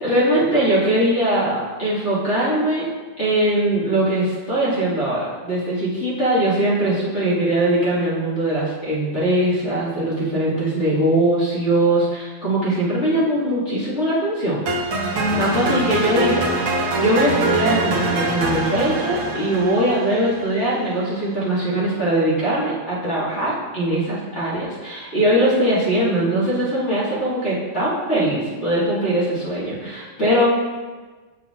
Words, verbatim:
Realmente yo quería enfocarme en lo que estoy haciendo ahora. Desde chiquita yo siempre supe que quería dedicarme al mundo de las empresas, de los diferentes negocios, como que siempre me llamó muchísimo la atención. Tanto así que yo dije, yo voy a estudiar administración de empresas y voy a luego estudiar negocios internacionales para dedicarme a trabajar en esas áreas. Y hoy lo estoy haciendo, entonces eso me hace como que tan feliz poder cumplir ese sueño. Pero